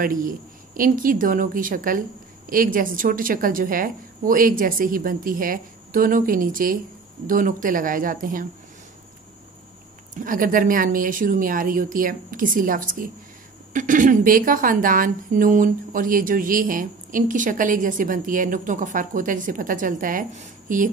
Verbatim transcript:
बड़ी ए। इनकी दोनों की शक्ल एक जैसे, छोटी शक्ल जो है वो एक जैसे ही बनती है। दोनों के नीचे दो नुक्ते लगाए जाते हैं अगर दरमियान में या शुरू में आ रही होती है किसी लफ्ज की। बे का खानदान, नून और ये जो ये हैं, इनकी शक्ल एक जैसे बनती है, नुक्तों का फर्क होता है जिससे पता चलता है कि ये